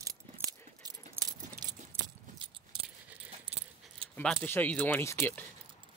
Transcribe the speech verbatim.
I'm about to show you the one he skipped.